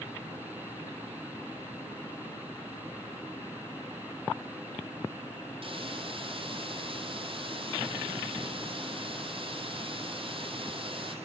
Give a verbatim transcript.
(no speech)